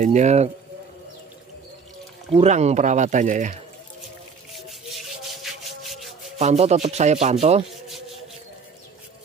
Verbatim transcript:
Hanya kurang perawatannya ya. Pantau tetap saya pantau.